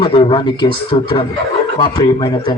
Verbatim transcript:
దేవానికి స్తోత్రం. మా ప్రియమైన